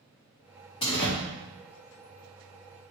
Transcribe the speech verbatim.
(no speech)